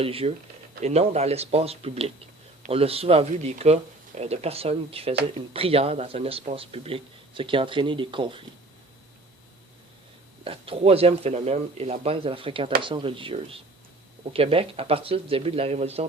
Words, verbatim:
religieux et non dans l'espace public. On a souvent vu des cas euh, de personnes qui faisaient une prière dans un espace public, ce qui a entraîné des conflits. Le troisième phénomène est la baisse de la fréquentation religieuse. Au Québec, à partir du début de la Révolution